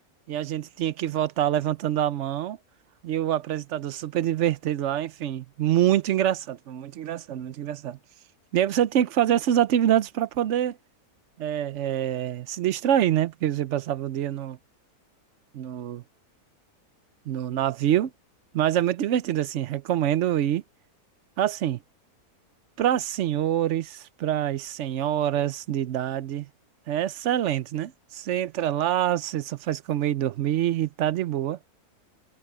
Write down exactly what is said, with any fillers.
E a gente tinha que votar levantando a mão. E o apresentador super divertido lá, enfim. Muito engraçado, foi muito engraçado, muito engraçado. E aí você tinha que fazer essas atividades para poder é, é, se distrair, né? Porque você passava o dia no, no, no navio. Mas é muito divertido, assim. Recomendo ir. Assim, para senhores, para as senhoras de idade, é excelente, né? Você entra lá, você só faz comer e dormir e tá de boa.